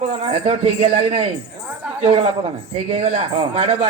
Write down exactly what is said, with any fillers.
এত ঠিক লাগি নাই ঠিক হয়ে গলা ঠিক হয়ে গলা মাড়